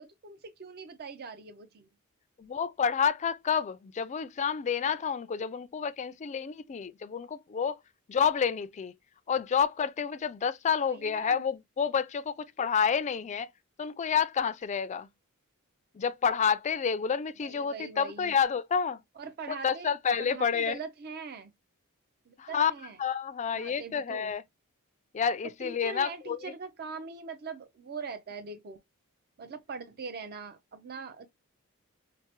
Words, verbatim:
तो, तो तुमसे क्यों नहीं बताई जा रही है वो चीज? वो पढ़ा था कब, जब वो एग्जाम देना था उनको, जब उनको वैकेंसी लेनी थी, जब उनको वो जॉब लेनी थी। और जॉब करते हुए जब दस साल हो वही गया है, ना। वो वो बच्चे को कुछ पढ़ाए नहीं है, तो उनको याद कहाँ से रहेगा। जब पढ़ाते रेगुलर में चीजें वही होती वही तब तो वही। याद होता। और वो दस पढ़ाते साल पहले पढ़ाते पढ़े हैं। गलत हैं, गलत हाँ हैं हाँ हाँ, ये पढ़ाते तो भी तो। है यार, और इसीलिए टीचर ना है, कोई। टीचर का काम ही मतलब वो रहता है देखो, मतलब पढ़ते रहना अपना,